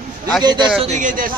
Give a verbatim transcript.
আশি টাকা।